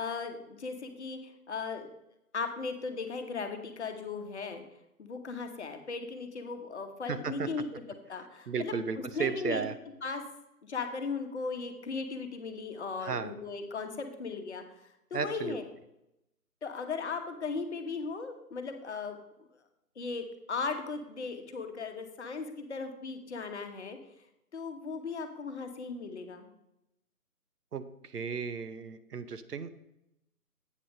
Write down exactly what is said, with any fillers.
अ, जैसे कि अ, आपने तो देखा है ग्रेविटी का जो है वो कहाँ से आया? पेड़ के नीचे वो अ, फल नीचे ही क्यों टपका? बिल्कुल, मतलब बिल्कुल, उसमें सेब भी से आया। नेचर के पास जाकर ही उनको ये क्रिएटिविटी मिली और हाँ, उनको एक कॉन्सेप्ट मिल गया। तो वही है, एब्सोल्युटली। तो अगर आप कहीं पे भी हो मतलब अ, ये आर्ट को दे छोड़कर अगर साइंस की तरफ भी जाना है, तो वो भी आपको वहाँ से ही मिलेगा। Okay, interesting.